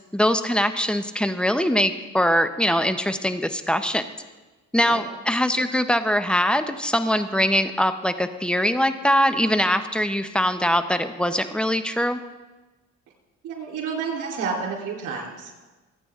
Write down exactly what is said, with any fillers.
those connections can really make for, you know, interesting discussions. Now, has your group ever had someone bringing up like a theory like that, even after you found out that it wasn't really true? Yeah, you know, that has happened a few times.